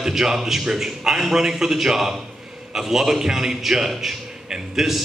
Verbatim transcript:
The job description. I'm running for the job of Lubbock County Judge, and this